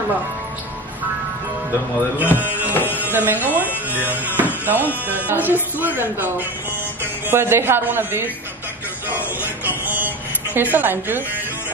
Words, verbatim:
The modelo. The mango one? Yeah. That one's good. It was just two of them though. But they had one of these. Here's the lime juice.